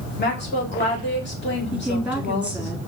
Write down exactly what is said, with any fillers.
Maxwell gladly explained himself to Wallace's